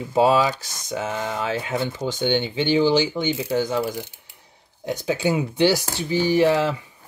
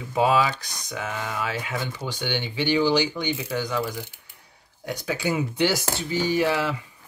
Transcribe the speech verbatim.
box. Uh, I haven't posted any video lately because I was uh, expecting this to be uh,